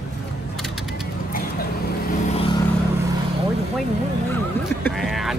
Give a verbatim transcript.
Ôi đừng quay nữa, đừng quay nữa.